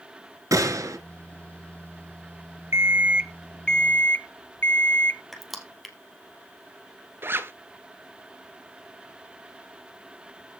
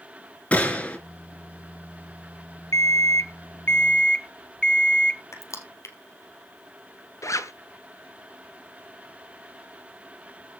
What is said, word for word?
(no speech)